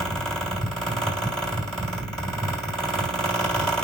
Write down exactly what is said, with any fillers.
(no speech)